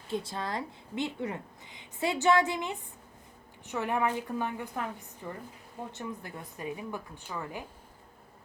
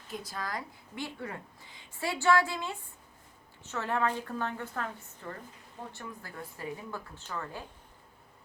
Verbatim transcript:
geçen bir ürün. Seccademiz, şöyle hemen yakından göstermek istiyorum. Bohçamızı da gösterelim. Bakın şöyle.